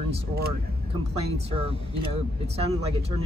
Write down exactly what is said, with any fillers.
or complaints, or, you know, it sounded like it turned